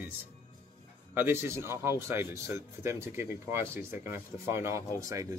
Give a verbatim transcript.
Uh, this isn't our wholesalers, so for them to give me prices, they're going to have to phone our wholesalers.